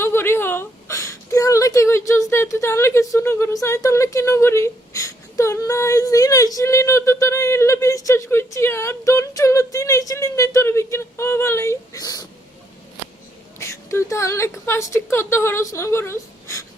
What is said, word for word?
করি হ তুই আল্লাহ কি কইছস দে তুই আল্লাহ কি শুনো করো সাই তাল্লাহ কি ন করি তোর না জিন আইছিলি ন তো তোরা এল্লা বিশ্বাস করছি আর দন চলো তিন আইছিলি না তোর বিকিন ও ভালাই তুই তো আল্লাহ পাঁচটি কত হরস না করস